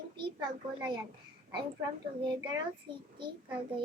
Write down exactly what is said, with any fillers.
P. Pagulayan. I'm from Tuguegarao City, Cagayan.